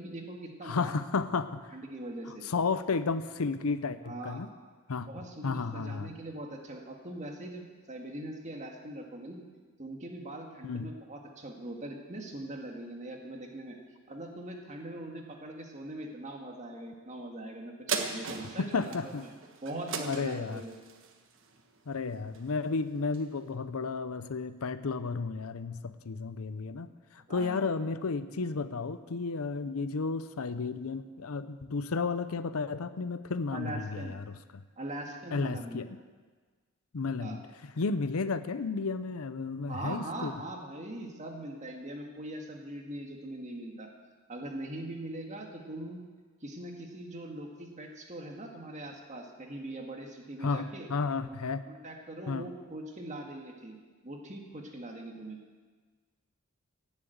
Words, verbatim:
Soft एकदम silky type का ना। हाँ हाँ हाँ हाँ हाँ। हम्म। अरे यार, अरे यार मैं भी मैं भी ब- बहुत बड़ा वैसे पेट लवर हूँ यार इन सब चीज़ों के लिए ना। तो यार अ, मेरे को एक चीज़ बताओ कि अ, ये जो साइबेरियन, दूसरा वाला क्या बताया था आपने, मैं फिर नाम भूल गया यार उसका। अलास्किया मेलामिट, ये मिलेगा क्या इंडिया में? अ, है हाँ हाँ स्कोप? हाँ भाई, सब मिलता है इंडिया में, कोई ऐसा ब्रीड नहीं है जो तुम्हें नहीं मिलता। अगर नहीं भी मिलेगा तो तुम किसी न किसी जो लोकल पेट स्टोर है ना तुम्हारे आसपास कहीं भी, या बड़े सिटी में हाँ जाके हाँ हाँ है। कांटेक्ट करो, हाँ वो खोज के ला देंगे, ठीक, वो ठीक खोज के ला देंगे तुम्हें।